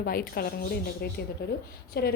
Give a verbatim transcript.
white കളറും കൂടി integrate ചെയ്തിട്ടൊരു ചെറിയൊരു